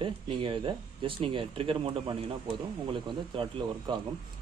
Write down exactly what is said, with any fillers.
நீங்கள் இதை ஜஸ்ட் நீங்கள் ட்ரிகர் மட்டும் பண்ணிங்கன்னா போதும், உங்களுக்கு வந்து த்ராட்டில் ஒர்க் ஆகும்.